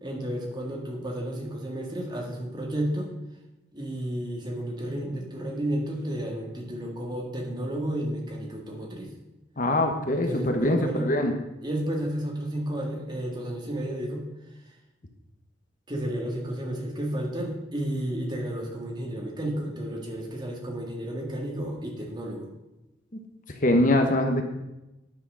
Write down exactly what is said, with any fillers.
Entonces, cuando tú pasas los cinco semestres, haces un proyecto y según tu, ren- de tu rendimiento te dan un título como tecnólogo en mecánica automotriz. Ah, ok, Entonces es súper muy bien, súper bueno. bien. Y después haces otros cinco años, eh, dos años y medio, digo, que serían los cinco semestres que faltan, y, y te gradúas como ingeniero mecánico. Entonces lo chévere es que sales como ingeniero mecánico y tecnólogo. Genial, suena bastante.